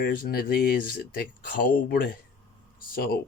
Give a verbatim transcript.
And it is the Cobra. So